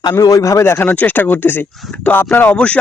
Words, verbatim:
আমি ওইভাবে দেখানোর চেষ্টা করতেছি। তো আপনারা অবশ্যই